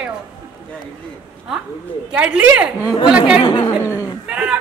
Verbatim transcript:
क्या इडली? क्या इडली है? बोला क्या इडली? मेरा